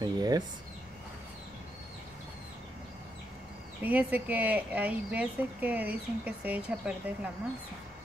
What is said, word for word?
Yes. Fíjese que hay veces que dicen que se echa a perder la masa.